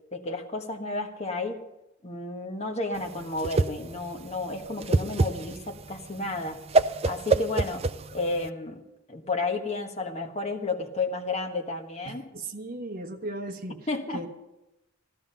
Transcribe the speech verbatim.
de que las cosas nuevas que hay mmm, no llegan a conmoverme, no, no, es como que no me moviliza casi nada. Así que bueno, eh, por ahí pienso, a lo mejor es lo que estoy más grande también. Sí, eso te iba a decir, que